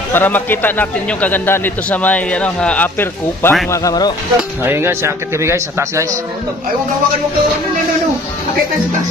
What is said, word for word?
Para makita natin yung kagandahan dito sa may ano, uh, upper kupang mga kamaro. Ayun guys, akit kami guys, sa taas guys. Ay, huwag hawakan mo ko. No, no, no. Akit tayo sa taas.